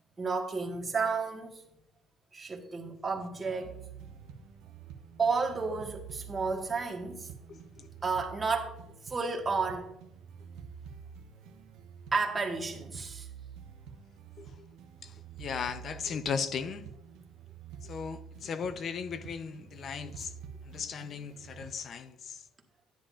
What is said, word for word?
Knocking sounds, shifting objects, all those small signs, uh, not full on apparitions. Yeah, that's interesting. So it's about reading between the lines, understanding subtle signs.